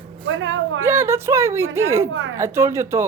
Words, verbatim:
One hour. Yeah, that's why we One did. Hour. I told you to.